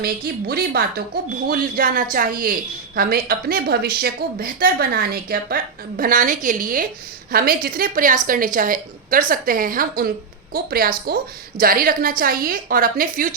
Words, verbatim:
समय की बुरी बातों को भूल जाना चाहिए। हमें अपने भविष्य को बेहतर बनाने के पर बनाने के लिए हमें जितने प्रयास करने चाहे कर सकते हैं हम उनको प्रयास को जारी रखना चाहिए और अपने फ्यूचर